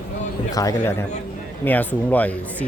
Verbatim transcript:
ขายกันแล้วนะครับเมียสูงร้อยสี่